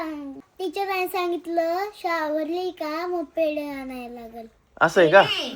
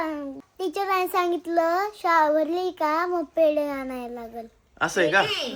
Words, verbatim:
Teacher सांगितलं शाळेवर का मग पेढे आणायला लागल असं आहे का?